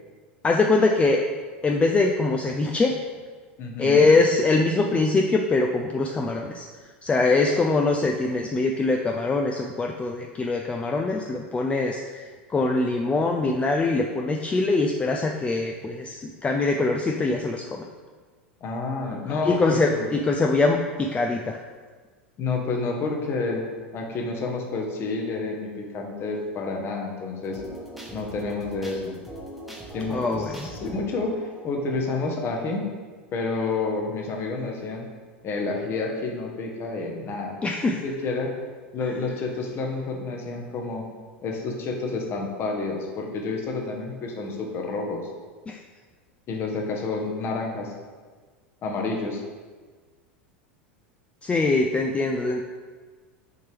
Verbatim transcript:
haz de cuenta que en vez de como ceviche, uh-huh. es el mismo principio, pero con puros camarones. O sea, es como, no sé, tienes medio kilo de camarones, un cuarto de kilo de camarones, lo pones con limón, vinagre y le pones chile y esperas a que pues cambie de colorcito y ya se los comen. Ah, no. Y con, ce- y con cebolla picadita. No, pues no, porque aquí no usamos pues chile ni picante para nada, entonces no tenemos de eso. Y, oh, bueno. y mucho utilizamos ají, pero mis amigos nos decían, el ají de aquí no pica de nada. Ni siquiera los, los chetos planos me decían como, estos chetos están pálidos, porque yo he visto los de México y son súper rojos. Y los de acá son naranjas, amarillos. Sí, te entiendo.